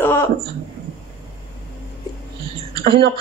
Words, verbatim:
Uh, Ano